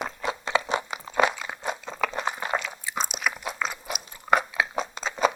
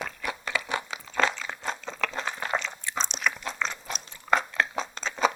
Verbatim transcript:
(no speech)